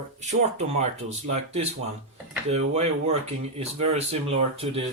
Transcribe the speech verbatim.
short tomatoes like this one, the way of working is very similar to the